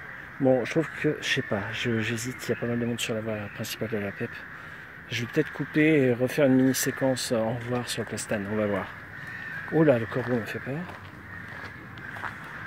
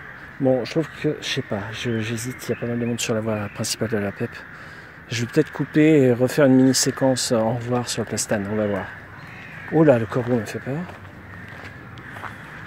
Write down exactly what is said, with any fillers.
Bon, je trouve que, je sais pas, j'hésite, il y a pas mal de monde sur la voie principale de la P E P. Je vais peut-être couper et refaire une mini-séquence en revoir sur le Plastane, on va voir. Oh là, le corbeau me fait peur.